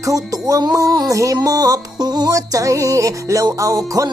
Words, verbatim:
เขาตัวมึงให้มอบหัวใจแล้วเอาคน